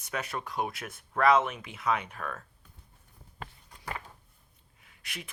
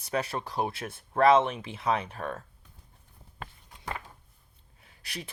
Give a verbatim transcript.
special coaches rallying behind her. She